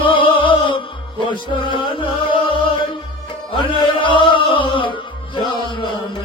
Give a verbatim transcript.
কষ্ট নাই